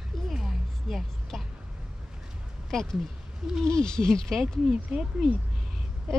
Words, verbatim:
Yes, yes, cat. Pet me. Pet me, pet me.